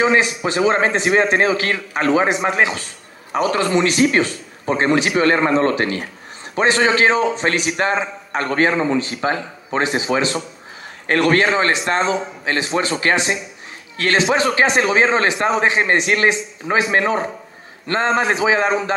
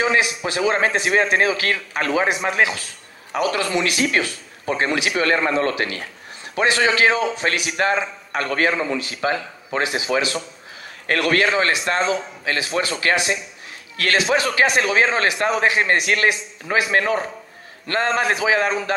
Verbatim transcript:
pues seguramente se hubiera tenido que ir a lugares más lejos, a otros municipios, porque el municipio de Lerma no lo tenía. Por eso yo quiero felicitar al gobierno municipal por este esfuerzo, el gobierno del estado, el esfuerzo que hace, y el esfuerzo que hace el gobierno del estado, déjenme decirles, no es menor. Nada más les voy a dar un dato.